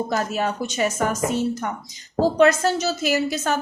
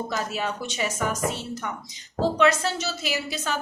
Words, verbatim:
धोखा दिया, कुछ ऐसा सीन था। वो पर्सन जो थे उनके साथ